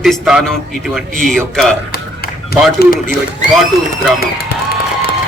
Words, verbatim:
స్థానం ఇటువంటి ఈ యొక్క పాటూరు పాటూరు గ్రామం